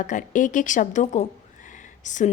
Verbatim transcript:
कर एक एक शब्दों को सुन